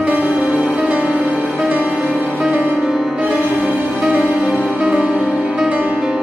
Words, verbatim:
(no speech)